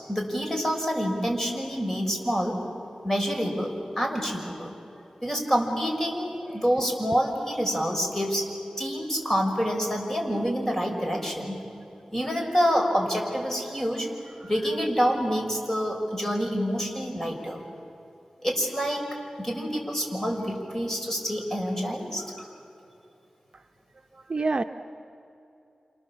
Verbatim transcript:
The key results are intentionally made small, measurable, and achievable. Because completing those small key results gives teams confidence that they are moving in the right direction. Even if the objective is huge, breaking it down makes the journey emotionally lighter. It's like giving people small victories to stay energized. Yeah,